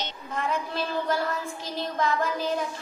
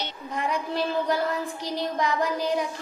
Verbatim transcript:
भारत में मुगल वंश की नींव बाबर ने रखी।